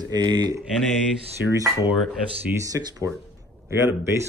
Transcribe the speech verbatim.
A N A Series four F C six port. I got it basically